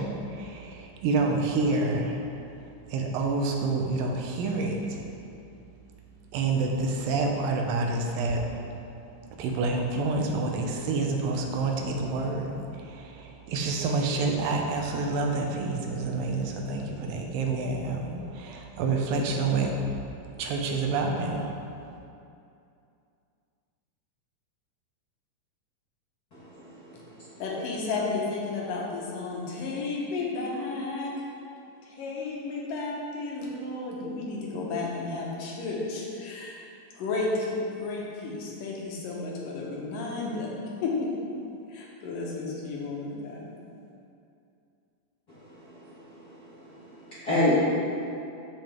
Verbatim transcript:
You don't hear that old school, you don't hear it. And the, the sad part about it is that people are influenced by what they see as opposed to going to get the word. It's just so much shit. I absolutely love that piece. It was amazing, so thank you for that. It gave me a, um, a reflection on what church is about now. That piece I've been thinking about this song. Take me back, take me back, dear Lord. We need to go back and have church. Great, great piece. Thank you so much for the reminder. Blessings to you, woman of God. And